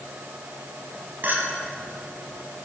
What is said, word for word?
(no speech)